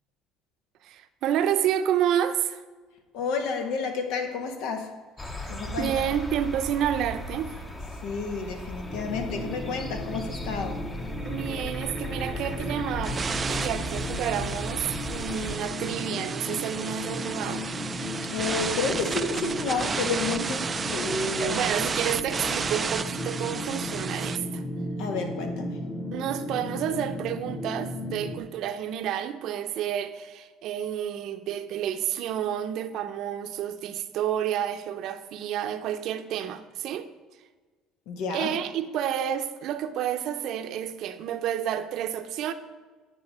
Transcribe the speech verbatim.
Hola Rocío, ¿cómo vas? Hola Daniela, ¿qué tal? ¿Cómo estás? ¿Qué me cuentas? Bien, tiempo sin hablarte. Sí, definitivamente. ¿Qué me cuentas? ¿Cómo has estado? Bien, es que mira que te llamaba porque quería que jugáramos una trivia, no sé si alguna vez has jugado. Eh, creo que sí, sí he jugado anteriormente. Bueno, si Eh, quieres te explico un poquito cómo funciona esta. a ver, cuéntame. Nos podemos hacer preguntas de cultura general, pueden ser eh, de televisión, de famosos, de historia, de geografía, de cualquier tema, ¿sí? Eh, ¿Ya? y pues lo que puedes hacer es que me puedes dar tres opciones